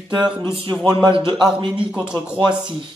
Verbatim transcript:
Nous suivrons le match de Arménie contre Croatie.